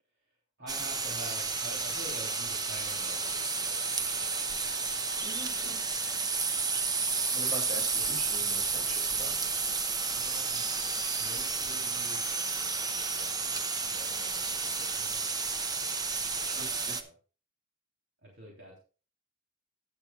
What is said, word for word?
I have to have, I, I feel like I do the timer there. What about the execution in this friendship about? I feel like that's